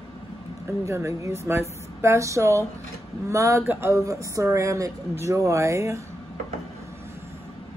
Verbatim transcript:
I'm gonna use my special mug of ceramic joy.